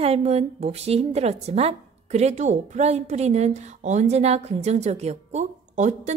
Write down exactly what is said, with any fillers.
삶은 몹시 힘들었지만 그래도 오프라 윈프리는 언제나 긍정적이었고 어떤